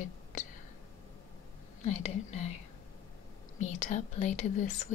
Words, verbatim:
I don't know. Meet up later this week.